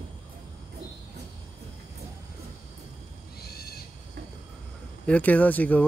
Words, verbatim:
이렇게 해서 지금